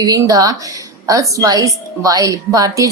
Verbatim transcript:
During the Erstwhile Bharatiya